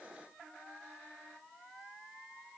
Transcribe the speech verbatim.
(no speech)